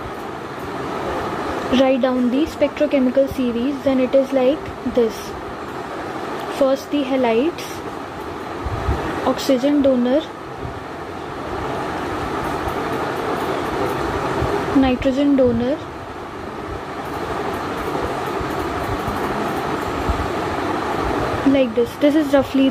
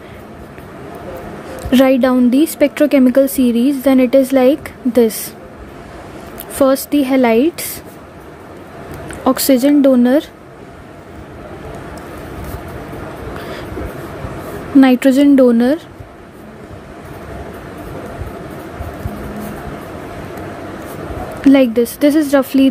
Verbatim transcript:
write down the spectrochemical series, then it is like this. First the halides, oxygen donor, nitrogen donor, like this. This is roughly